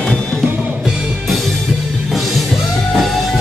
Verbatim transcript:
(no speech)